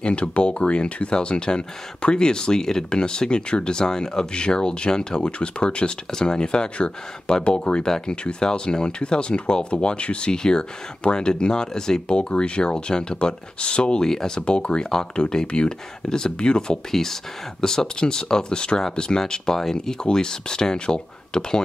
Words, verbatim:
into Bulgari in two thousand ten. Previously, it had been a signature design of Gerald Genta, which was purchased as a manufacturer by Bulgari back in two thousand. Now, in two thousand twelve, the watch you see here, branded not as a Bulgari Gerald Genta, but solely as a Bulgari Octo debuted. It is a beautiful piece. The substance of the strap is matched by an equally substantial deployment